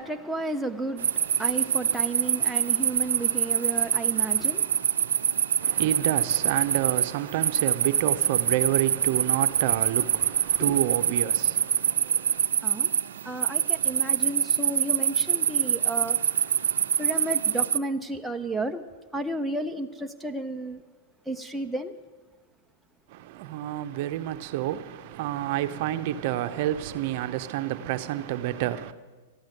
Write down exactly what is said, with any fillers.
requires a good eye for timing and human behavior, I imagine. It does, and uh, sometimes a bit of uh, bravery to not uh, look too obvious. Uh, uh, I can imagine. So, you mentioned the uh, pyramid documentary earlier. Are you really interested in history then? Uh, very much so. Uh, I find it uh, helps me understand the present better.